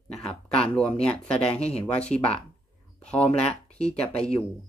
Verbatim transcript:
นะครับการรวมเนี่ยแสดงให้เห็นว่าชิบะพร้อมแล้วที่จะไปอยู่